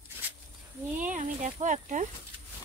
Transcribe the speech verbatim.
নিয়ে আমি দেখো একটা